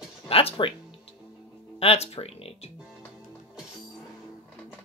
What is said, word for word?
That's pretty neat. That's pretty neat.